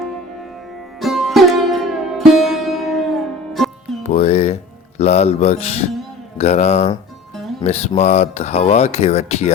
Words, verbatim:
पोइ लाल बख्श घरां मिसमात हवा खे वठी